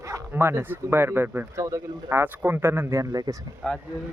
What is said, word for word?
मानस बर बर बर चौदा किलोमीटर. आज कोणता नंदी आणलाय कसं? आज